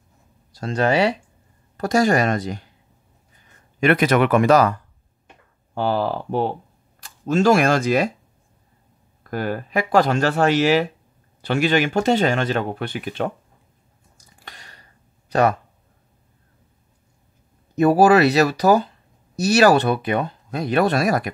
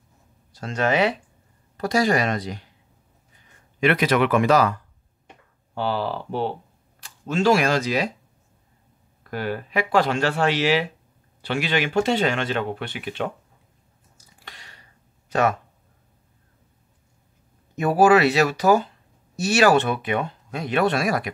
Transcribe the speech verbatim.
전자의 포텐셜 에너지 이렇게 적을 겁니다. 어, 뭐 운동 에너지의 그 핵과 전자 사이의 전기적인 포텐셜 에너지라고 볼 수 있겠죠. 자, 요거를 이제부터 E라고 적을게요. 그냥 E라고 적는 게 낫겠다.